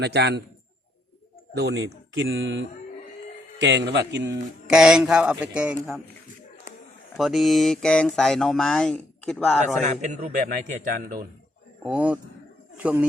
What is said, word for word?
อาจารย์โดนี่กินแกงหรือว่ากินแกงครับเอาไปแกงครับพอดีแกงใส่หน่อไม้คิดว่าอร่อยลักษณะเป็นรูปแบบไหนที่อาจารย์โดนโอ้ช่วงนี้